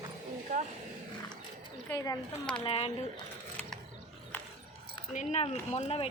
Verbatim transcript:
ఇంకా ఇంకా ఇదంతా మా ల్యాండ్. నిన్న మొన్న